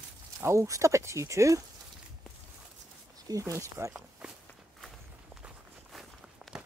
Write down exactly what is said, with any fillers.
Oh, stop it, you two. Excuse me, Sprite.